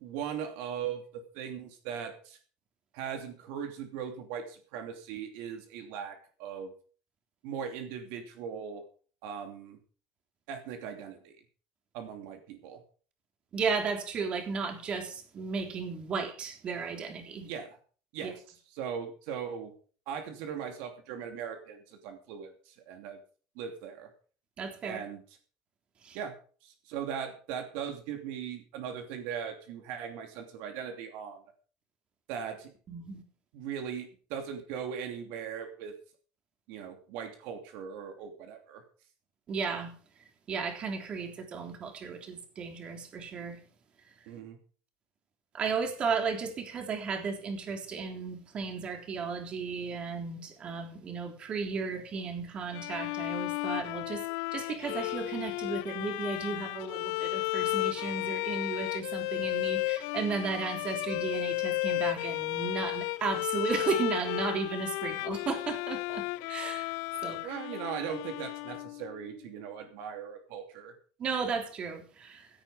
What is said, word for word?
one of the things that has encouraged the growth of white supremacy is a lack of more individual um, ethnic identity among white people. Yeah, that's true. Like not just making white their identity. Yeah. Yes. yes. So, so I consider myself a German American since I'm fluent and I've lived there. That's fair. And yeah, so that that does give me another thing there to hang my sense of identity on. That really doesn't go anywhere with, you know, white culture or, or whatever. Yeah. Yeah, it kind of creates its own culture, which is dangerous for sure. Mm-hmm. I always thought, like, just because I had this interest in Plains archaeology and, um, you know, pre-European contact, I always thought, well, just, just because I feel connected with it, maybe I do have a little bit of First Nations or Inuit or something in me. And then that Ancestry D N A test came back and none, absolutely none, not even a sprinkle. So, well, you know, I don't think that's necessary to, you know, admire a culture. No, that's true.